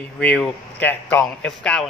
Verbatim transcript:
รีวิวแกะกล่อง เอฟ เก้า